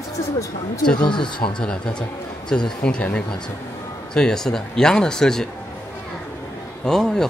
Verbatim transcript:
这是个床具，这都是床车的，这这这是丰田那款车，这也是的，一样的设计。哦哟，